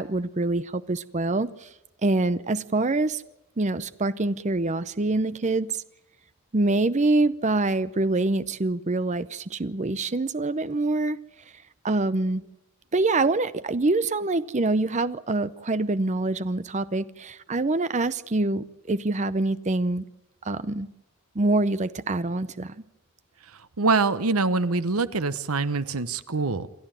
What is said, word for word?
that would really help as well. And as far as, you know, sparking curiosity in the kids, maybe by relating it to real life situations a little bit more. Um, but yeah, I want to. You sound like you know you have uh, quite a bit of knowledge on the topic. I want to ask you if you have anything um, more you'd like to add on to that. Well, you know, when we look at assignments in school,